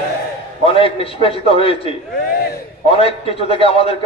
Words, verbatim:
অনেক নিষ্পেষিত হয়েছি, অনেক কিছু থেকে আমাদেরকে